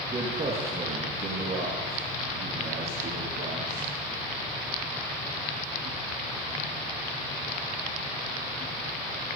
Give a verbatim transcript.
Good question, Jim Mirage. You guys super class.